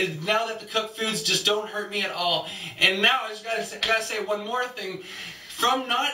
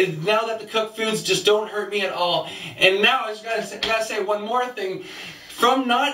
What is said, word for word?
Now that the cooked foods just don't hurt me at all. And now I just gotta, gotta say one more thing. From not